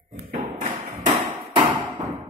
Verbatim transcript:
you.